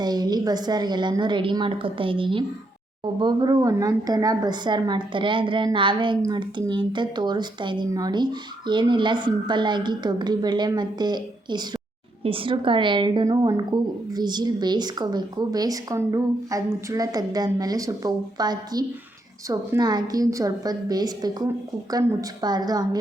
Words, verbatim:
ಹೇಳಿ ಬಸ್ಸಾರಿಗೆಲ್ಲನೂ ರೆಡಿ ಮಾಡ್ಕೊತಾ ಇದ್ದೀನಿ. ಒಬ್ಬೊಬ್ಬರು ಒಂದೊಂದು ಥರ ಬಸ್ಸಾರು ಮಾಡ್ತಾರೆ, ಆದರೆ ನಾವೇ ಹೆಂಗೆ ಮಾಡ್ತೀನಿ ಅಂತ ತೋರಿಸ್ತಾ ಇದ್ದೀನಿ ನೋಡಿ. ಏನಿಲ್ಲ, ಸಿಂಪಲ್ಲಾಗಿ ತೊಗರಿಬೇಳೆ ಮತ್ತು ಹೆಸ್ರು ಹೆಸ್ರು ಕಾಳು ಎರಡೂ ಒಂದು ಕೂ ವಿಜಿಲ್ ಬೇಯಿಸ್ಕೋಬೇಕು. ಬೇಯಿಸ್ಕೊಂಡು ಅದು ಮುಚ್ಚಳ ತೆಗ್ದಾದ್ಮೇಲೆ ಸ್ವಲ್ಪ ಉಪ್ಪು ಹಾಕಿ ಸೊಪ್ಪನ್ನ ಹಾಕಿ ಒಂದು ಸ್ವಲ್ಪ ಹೊತ್ತು ಬೇಯಿಸ್ಬೇಕು. ಕುಕ್ಕರ್ ಮುಚ್ಚಬಾರ್ದು, ಹಂಗೆ